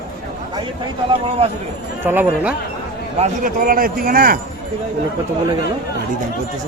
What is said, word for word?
তলা বড় না বাসুরে তলাটা এদিকে না কত বলে গেল গাড়ি দাম করতেছে